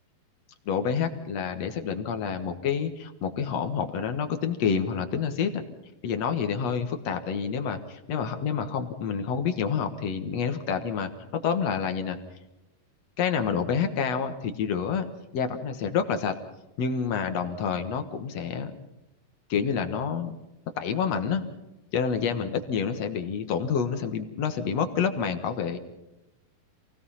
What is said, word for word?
Độ pH là để xác định coi là một cái một cái hỗn hợp nào đó nó có tính kiềm hoặc là tính axit á. Bây giờ nói vậy thì hơi phức tạp, tại vì nếu mà nếu mà h nếu mà không mình không có biết về hóa học thì nghe nó phức tạp, nhưng mà nói tóm lại là vầy nè, cái nào mà độ pH cao á thì chỉ rửa á, da mặt nó sẽ rất là sạch, nhưng mà đồng thời nó cũng sẽ, kiểu như là, nó nó tẩy quá mạnh á, cho nên là da mình ít nhiều nó sẽ bị tổn thương, nó sẽ bị nó sẽ bị mất cái lớp màng bảo vệ.